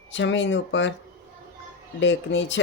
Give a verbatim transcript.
જમીન ઉપર ડેકની છે.